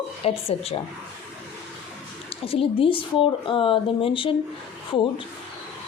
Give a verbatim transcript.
et cetera. Actually, these four, uh, they mention food